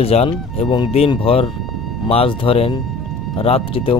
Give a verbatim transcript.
যান এবং দিনভর মাছ ধরেন, রাত্রিতেও